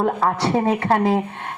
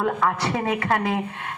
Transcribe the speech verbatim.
আছেন এখানে